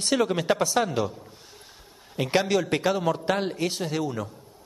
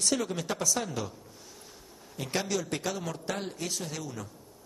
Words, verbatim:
sé lo que me está pasando. En cambio, el pecado mortal, eso es de uno.